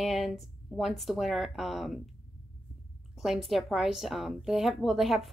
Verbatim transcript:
And once the winner um, claims their prize, um, they have, well, they have